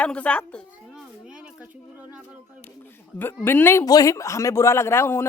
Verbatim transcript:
उनके साथ बिन नहीं, वही हमें बुरा लग रहा है। उन्होंने